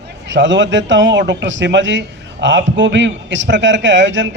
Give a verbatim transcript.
साधुवाद देता हूँ। और डॉक्टर सीमा जी, आपको भी इस प्रकार का आयोजन